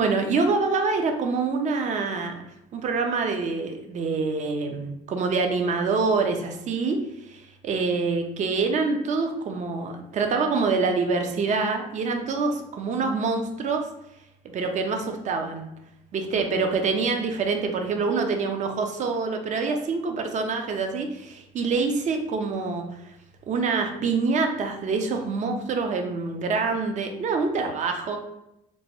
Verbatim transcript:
Bueno, Yoga Vagaba era como una, un programa de, de, como de animadores, así, eh, que eran todos como, trataba como de la diversidad y eran todos como unos monstruos, pero que no asustaban, ¿viste? Pero que tenían diferente, por ejemplo, uno tenía un ojo solo, pero había cinco personajes así, y le hice como unas piñatas de esos monstruos en grande, no, un trabajo.